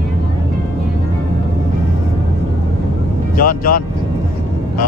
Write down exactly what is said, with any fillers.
John John